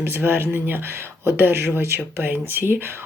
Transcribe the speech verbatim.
звернення одержувача пенсії